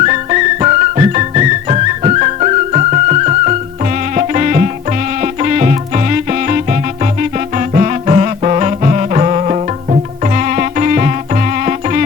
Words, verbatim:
(no speech)